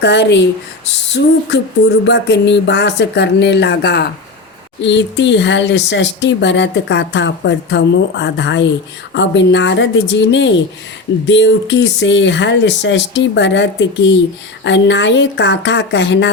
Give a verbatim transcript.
करे सुखपूर्वक निवास करने लगा। इति हल षष्ठी व्रत का था प्रथमो अध्याय। अब नारद जी ने देवकी से हल षष्ठी व्रत की न्याय गाथा कहना